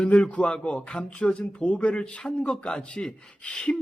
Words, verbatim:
은을 구하고 감추어진 보배를 찾는 것 같이 힘